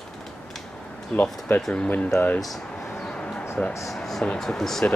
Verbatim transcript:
loft bedroom windows, so that's something to consider.